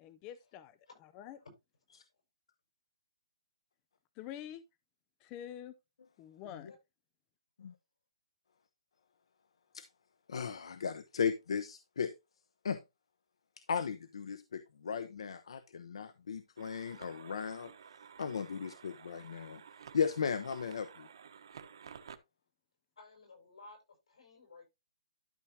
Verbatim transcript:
and get started. All right. Three, two, one. Oh, I got to take this pick. Mm. I need to do this pick right now. I cannot be playing around. I'm going to do this pick right now. Yes, ma'am. How may I help you? I am in a lot of pain right